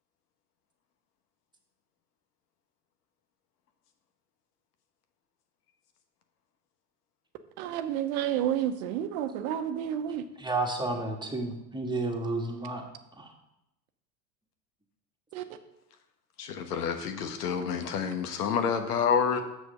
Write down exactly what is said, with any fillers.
I haven't been Zion Williamson. He lost a lot of damn weight. Yeah, I saw that too. He did lose a lot. Shit, but if he could still maintain some of that power,